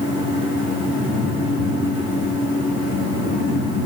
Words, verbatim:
(no speech)